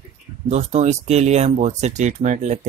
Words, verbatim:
दोस्तों इसके लिए हम बहुत से ट्रीटमेंट लेते